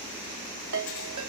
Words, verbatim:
(no speech)